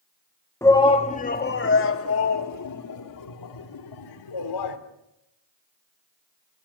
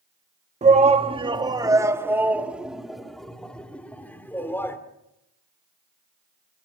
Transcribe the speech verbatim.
From your asshole for life.